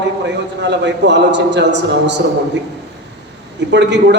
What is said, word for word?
ప్రయోజనాల వైపు ఆలోచించాల్సిన అవసరం ఉంది. ఇప్పటికీ కూడా